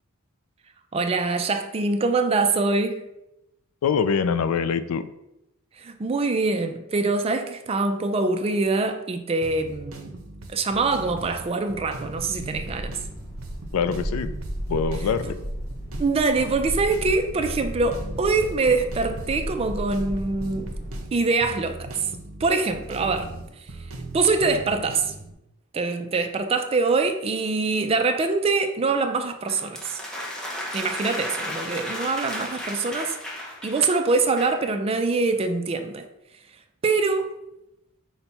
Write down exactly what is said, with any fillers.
Hola, Justin, ¿cómo andás hoy? Todo bien, Anabela, ¿y tú? Muy bien, pero sabes que estaba un poco aburrida y te mm, llamaba como para jugar un rato, no sé si tenés ganas. Claro que sí, podemos darle. Dale, porque sabes que, por ejemplo, hoy me desperté como con ideas locas. Por ejemplo, a ver, vos hoy te despertás. Te, te despertaste hoy y de repente no hablan más las personas. Imagínate eso, como que no hablan más las personas y vos solo podés hablar, pero nadie te entiende. Pero